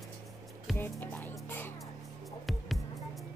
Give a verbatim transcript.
red light.